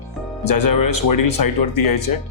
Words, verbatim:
ज्या ज्या वेळेस वडील साईटवरती यायचे